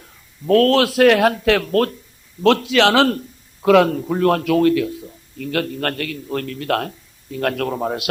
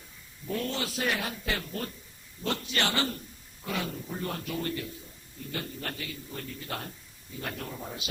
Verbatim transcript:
모세한테 못, 못지않은 그런 훌륭한 종이 되었어. 인간, 인간적인 의미입니다. 인간적으로 말해서.